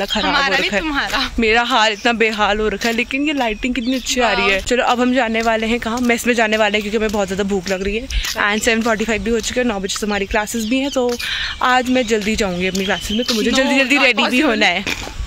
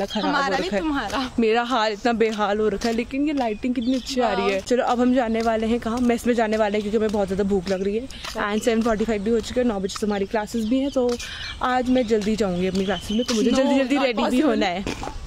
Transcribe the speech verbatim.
खराब हो रखा है, मेरा हाल इतना बेहाल हो रखा है। लेकिन ये लाइटिंग कितनी अच्छी आ रही है। चलो अब हम जाने वाले हैं कहाँ, मेस में जाने वाले हैं क्योंकि हमें बहुत ज़्यादा भूख लग रही है। एंड सेवन फोर्टी फाइव भी हो चुके हैं, नौ बजे से हमारी क्लासेस भी हैं, तो आज मैं जल्दी जाऊँगी अपनी क्लासेस में, तो मुझे जल्दी जल्दी रेडी भी होना है।